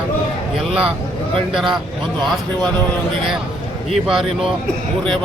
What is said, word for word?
ಎಲ್ಲ ಮುಖಂಡರ ಒಂದು ಆಶೀರ್ವಾದದೊಂದಿಗೆ ಈ ಬಾರಿನೂ ಮೂರನೇ